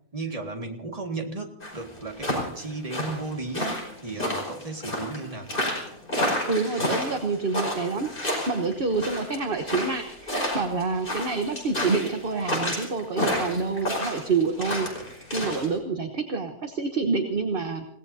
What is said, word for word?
Như kiểu là mình cũng không nhận thức được là cái khoản chi đấy vô lý thì uh, cậu sẽ xử lý như nào? Ừ, rồi cũng gặp nhiều trường hợp này lắm. Mình mới trừ cho một khách hàng lại trừ lại, bảo là cái này bác sĩ chỉ định cho cô làm, chúng tôi có yêu cầu đâu, bác phải trừ của tôi. Nhưng mà bọn đỡ cũng giải thích là bác sĩ chỉ định nhưng mà